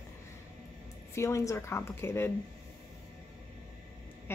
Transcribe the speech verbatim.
Feelings are complicated.